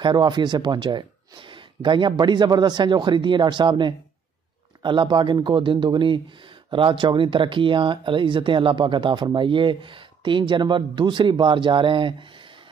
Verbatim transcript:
खैर आफियत से पहुँचाए। गायें बड़ी ज़बरदस्त हैं जो ख़रीदी हैं डॉक्टर साहब ने, अल्लाह पाक इनको दिन दुगनी रात चौगनी तरक्कियाँ इज़्ज़तें अल्लाह पाक अता फरमाए। ये तीन जनवरी दूसरी बार जा रहे हैं